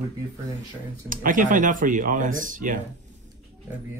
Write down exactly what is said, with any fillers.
would be for the insurance. And I can find I, out for you. I'll ask, yeah. yeah. That'd be